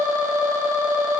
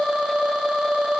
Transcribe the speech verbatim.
(no speech)